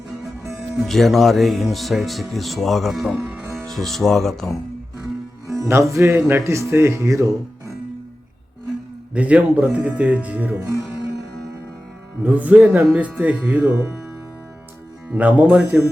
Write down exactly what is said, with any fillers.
జెనారే ఇన్సైట్స్కి స్వాగతం, సుస్వాగతం. నవ్వే నటిస్తే హీరో, నిజం బ్రతికితే జీరో. నువ్వే నమ్మిస్తే హీరో, నమ్మమని చెబితే